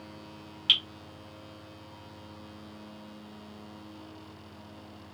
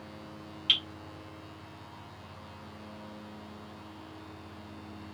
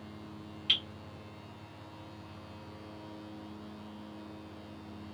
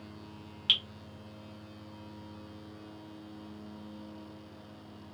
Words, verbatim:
(no speech)